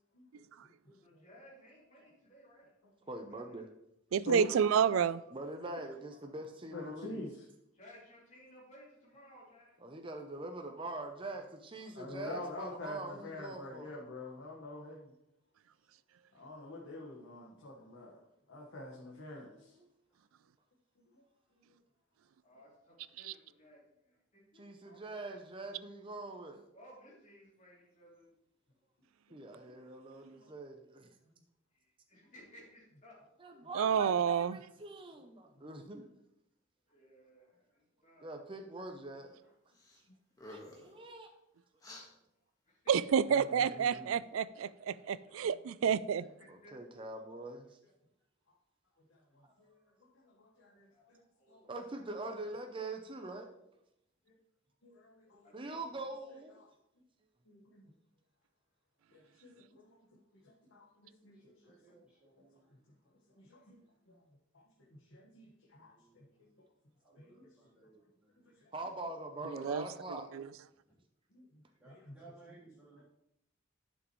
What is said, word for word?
They play tomorrow. Monday night against the best team in the league. Jax, your team don't play tomorrow, Jax. Oh, he got to deliver tomorrow. Jax, the Chiefs and Jax play tomorrow. What are you going for? Yeah, bro. I don't know. They, I don't know what they was going talking about. I was pass interference. Oh, it's a tough decision for Jax, man. Chiefs and Jax, Jax, who you going with? Both his teams playing each other. Yeah, I hear what I was say. Oh. Yeah, pick one, Jack. Okay, Cowboys. I took the under in that game too, right? Field goal. Harbaugh gonna burn a lot of clock.